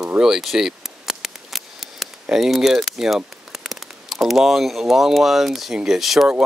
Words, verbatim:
really cheap. And you can get, you know, long long ones, you can get short ones.